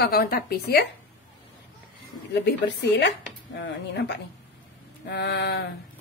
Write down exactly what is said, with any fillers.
kawan-kawan tapis ya. Lebih bersih lah. Ha, ni nampak ni. Ha.